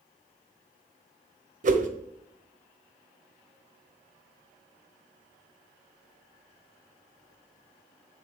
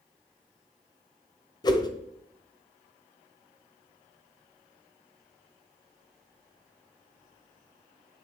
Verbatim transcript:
(no speech)